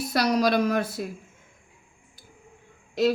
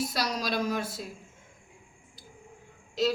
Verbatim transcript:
संगमरमर से